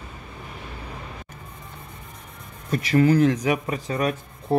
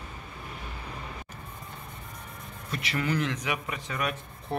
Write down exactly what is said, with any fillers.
Почему нельзя протирать кожу?